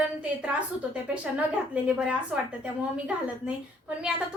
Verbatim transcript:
पण ते त्रास होतो त्यापेक्षा न घातलेले बरे असं वाटतं, त्यामुळे मी घालत नाही. पण मी आता